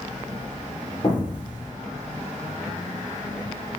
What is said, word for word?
(no speech)